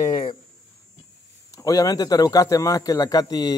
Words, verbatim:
Eh, obviamente te rebuscaste más que la Katy